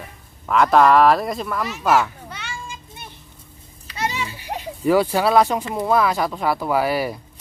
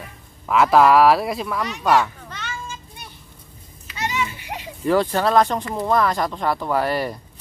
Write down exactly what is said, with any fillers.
Patah, kasih mampa. Banget nih. Yo jangan langsung semua, satu-satu wae.